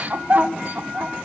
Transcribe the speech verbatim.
(no speech)